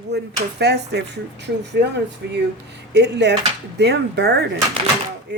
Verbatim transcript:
wouldn't profess their tr true feelings for you, it left them burdened, you know. It